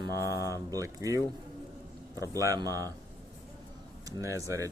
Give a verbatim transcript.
Blackview, проблема не заряджання.